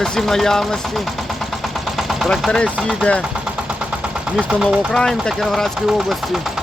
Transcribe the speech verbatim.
Всі в наявності. Тракторець їде в місто Новоукраїнка Кіровоградської області.